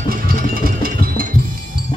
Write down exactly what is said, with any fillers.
(no speech)